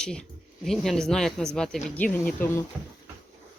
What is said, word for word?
Він, я не знаю, як назвати, відділені, тому